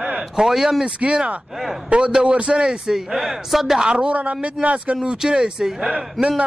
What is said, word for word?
hooyo miskiina oo dawarsanaysay saddex caruurana mid naaska nuujinaysay midna